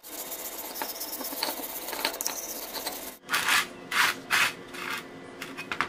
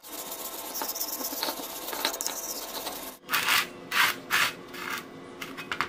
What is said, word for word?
(no speech)